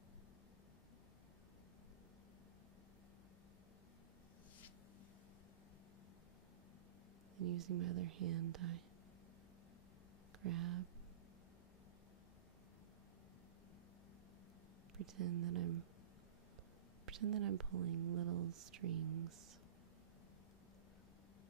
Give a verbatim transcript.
And using my other hand, I grab, pretend that I'm pretend that I'm pulling little strings